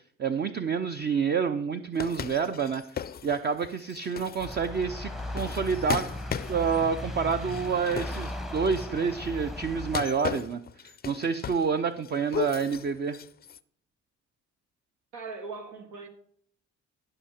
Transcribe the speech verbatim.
é muito menos dinheiro, muito menos verba, né? E acaba que esses times não conseguem se consolidar uh, comparado a esses dois, três times maiores, né? Não sei se tu anda acompanhando a N B B. Cara, eu acompanho